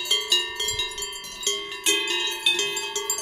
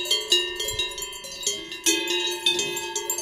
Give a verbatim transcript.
(no speech)